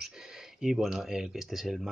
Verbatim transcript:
Y bueno, eh, este es el